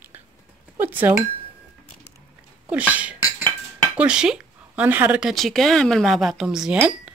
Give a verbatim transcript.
وتساوي كلشي كلشي غنحرك هادشي كامل مع بعضو مزيان.